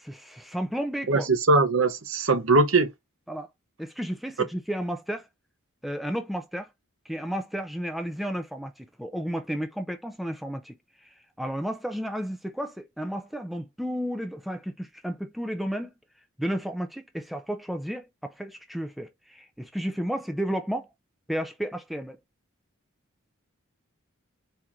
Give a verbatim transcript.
C'est un plan B, quoi. Ouais, c'est ça, ouais, c'est ça te bloquait. Voilà. Et ce que j'ai fait, c'est que j'ai fait un master, euh, un autre master, qui est un master généralisé en informatique, pour augmenter mes compétences en informatique. Alors, le master généralisé, c'est quoi? C'est un master dans tous les, enfin, qui touche un peu tous les domaines de l'informatique, et c'est à toi de choisir après ce que tu veux faire. Et ce que j'ai fait, moi, c'est développement, P H P, H T M L.